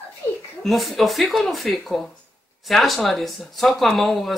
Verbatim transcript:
Fica. Não, eu fico ou não fico? Você acha, Larissa? Só com a mão